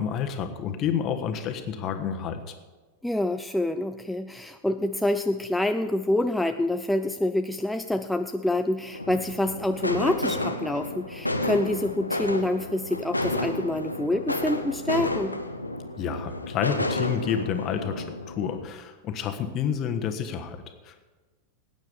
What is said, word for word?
im Alltag und geben auch an schlechten Tagen Halt. Ja, schön, okay. Und mit solchen kleinen Gewohnheiten, da fällt es mir wirklich leichter dran zu bleiben, weil sie fast automatisch ablaufen. Können diese Routinen langfristig auch das allgemeine Wohlbefinden stärken? Ja, kleine Routinen geben dem Alltag Struktur und schaffen Inseln der Sicherheit.